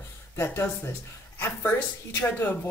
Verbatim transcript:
that does this. At first, he tried to avoid